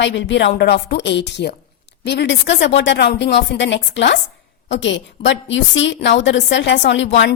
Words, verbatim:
five will be rounded off to eight here. We will discuss about the rounding off in the next class. Okay, but you see now the result has only one